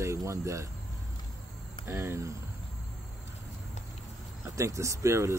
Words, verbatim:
day, one day. And I think the spirit is